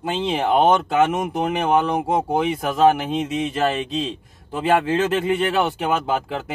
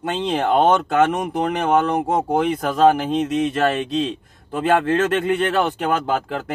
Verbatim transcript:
नहीं है और कानून तोड़ने वालों को कोई सजा नहीं दी जाएगी। तो अभी आप वीडियो देख लीजिएगा, उसके बाद बात करते हैं।